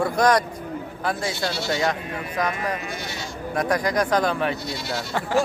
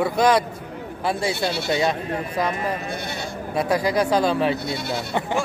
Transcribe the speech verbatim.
Furqat, qandaysan uka? Yaxshi yuribsanmi? Natashaga salom ayt mendan.